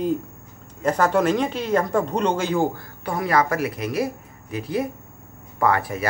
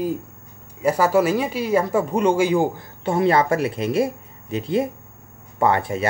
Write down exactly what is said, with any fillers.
ऐसा तो नहीं है कि हम पे भूल हो गई हो, तो हम यहाँ पर लिखेंगे, देखिए पाँच हज़ार।